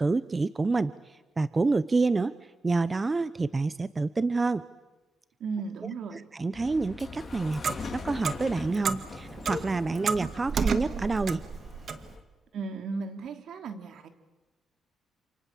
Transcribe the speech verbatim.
cử chỉ của mình và của người kia nữa, nhờ đó thì bạn sẽ tự tin hơn. Ừm, đúng rồi. Bạn thấy những cái cách này nè, nó có hợp với bạn hông? Hoặc là bạn đang gặp khó khăn nhất ở đâu vậy? Ừm, mình thấy khá là ngại.